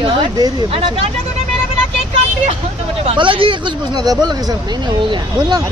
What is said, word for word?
दे रही है। तूने मेरे बिना केक काट लिया। तो मुझे बाला जी कुछ पूछना था, बोलो कि सर। नहीं नहीं हो गया बोला।